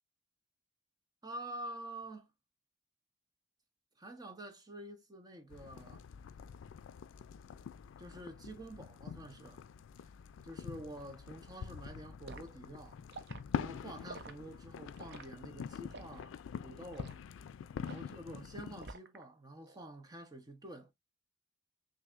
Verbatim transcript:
啊，还想再吃一次那个，就是鸡公煲吧，算是。就是我从超市买点火锅底料，然后化开红油之后放点那个鸡块、土豆，然后这不先放鸡块，然后放开水去炖。